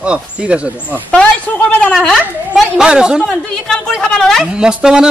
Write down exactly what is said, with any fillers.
অ ঠিক আছে দে অ তই চুৰ কৰিব জানা হা তই ইমান মস্ত মান তুই এই কাম কৰি খাবা নৰা মস্ত মানে